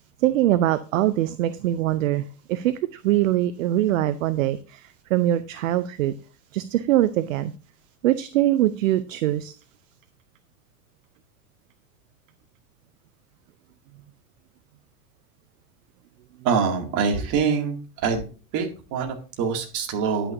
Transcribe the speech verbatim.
Thinking about all this makes me wonder if you could really relive one day from your childhood just to feel it again. Which day would you choose? Um, I think I'd pick one of those slow